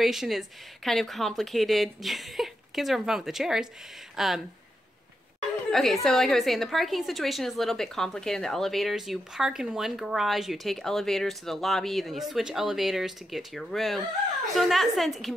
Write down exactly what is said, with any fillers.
situation is kind of complicated. Kids are having fun with the chairs. Um, okay, so like I was saying, the parking situation is a little bit complicated in the elevators. You park in one garage, you take elevators to the lobby, then you switch elevators to get to your room. So in that sense, it can